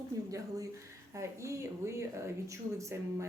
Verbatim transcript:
сукню вдягли, і ви відчули в цей момент